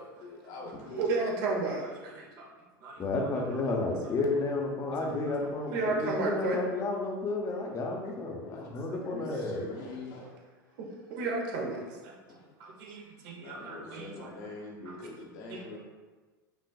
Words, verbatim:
What y'all talking about? Well, I talked to her like every day on the phone. I did that phone. What y'all talking about, Clay? I was on club and I got it. I was up on that. What y'all talking about? How can you take the other way?